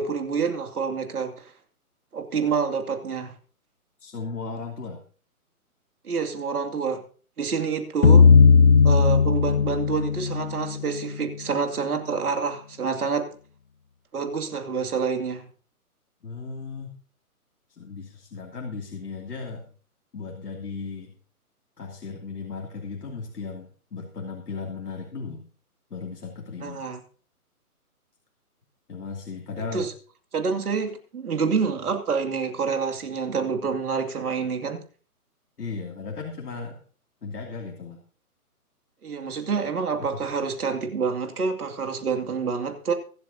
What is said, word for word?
puluh ribu yen lah kalau mereka optimal dapatnya. Semua orang tua? Iya, semua orang tua. Di sini itu uh, bantuan itu sangat-sangat spesifik, sangat-sangat terarah, sangat-sangat bagus lah bahasa lainnya. Hmm, sedangkan di sini aja buat jadi kasir minimarket gitu mesti yang berpenampilan menarik dulu baru bisa keterima. Nah, ya masih padahal terus kadang saya juga bingung apa ini korelasinya antara berpenampilan menarik sama ini kan. Iya, padahal kan cuma menjaga gitu lah. Iya, maksudnya emang apakah harus cantik banget kah? Apakah harus ganteng banget kah?